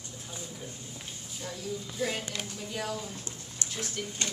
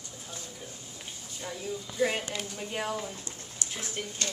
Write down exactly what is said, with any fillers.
Now you, Grant, and Miguel, and Tristan can